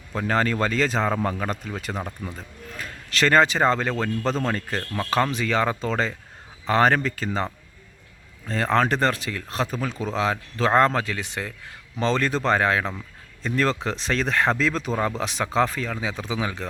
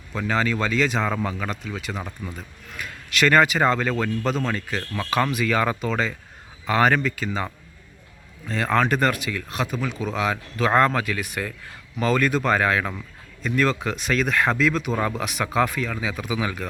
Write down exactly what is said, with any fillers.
പൊന്നാനി വലിയ ജാറം മങ്കണത്തിൽ വെച്ച് നടത്തുന്നത്. ശനിയാഴ്ച രാവിലെ ഒൻപത് മണിക്ക് മക്കാം സിയാറത്തോടെ ആരംഭിക്കുന്ന ആണ്ട് നേർച്ചയിൽ ഖത്മുൽ ഖുർആൻ, ദുആ മജ്ലിസ്, മൗലിദ് പാരായണം എന്നിവക്ക് സയ്യിദ് ഹബീബ് തുറാബ് അസ് സഖാഫിയാണ് നേതൃത്വം നൽകുക.